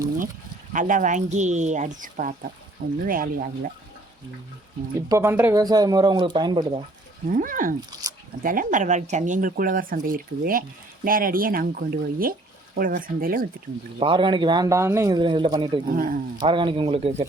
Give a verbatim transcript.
எல்லாம் வாங்கி அடித்து பார்த்தோம், ஒன்றும் வேலையாகலை. இப்போ பண்ணுற விவசாய முறை உங்களுக்கு பயன்படுதா? ம் அதெல்லாம் பரவாயில்ல சாமி. எங்களுக்கு உழவர் சந்தை இருக்குது, நேரடியாக நாங்கள் கொண்டு போய் உழவர் சந்தையில் விற்றுட்டு வந்துடுவோம். ஆர்கானிக் வேண்டான்னு இதில் இதில் பண்ணிட்டு இருக்கீங்க. ஆர்கானிக் உங்களுக்கு